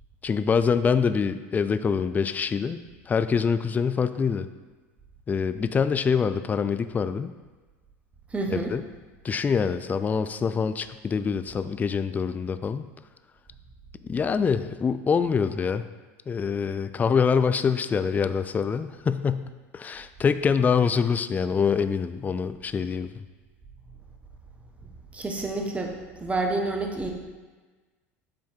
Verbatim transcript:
Çünkü bazen ben de bir evde kalıyordum beş kişiyle. Herkesin uyku düzeni farklıydı. Ee, bir tane de şey vardı, paramedik vardı Hı hı. evde. Düşün yani sabahın altısında falan çıkıp gidebilirdi sabah, gecenin dördünde falan. Yani u- olmuyordu ya. Ee, kavgalar başlamıştı yani bir yerden sonra. Tekken daha huzurlusun yani ona eminim. Onu şey diyebilirim. Kesinlikle verdiğin örnek iyi.